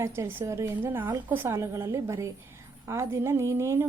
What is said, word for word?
ಆಚರಿಸುವರು ಎಂದು ನಾಲ್ಕು ಸಾಲುಗಳಲ್ಲಿ ಬರೆ. ಆ ದಿನ ನೀನೇನು